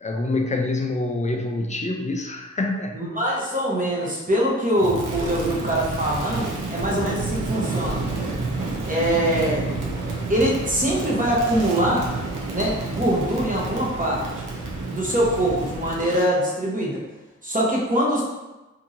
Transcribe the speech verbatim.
algum mecanismo evolutivo isso? Mais ou menos, pelo que o, o meu grupo tá falando, é mais ou menos assim que funciona. É, ele sempre vai acumular, né, gordura em alguma parte do seu corpo de maneira distribuída. Só que quando